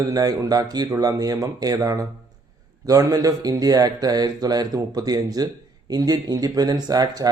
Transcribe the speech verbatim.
ായി ഉണ്ടാക്കിയിട്ടുള്ള നിയമം ഏതാണ്? ഗവൺമെന്റ് ഓഫ് ഇന്ത്യ ആക്ട് ആയിരത്തി തൊള്ളായിരത്തി മുപ്പത്തി അഞ്ച്, ഇന്ത്യൻ ഇൻഡിപെൻഡൻസ് ആക്ട്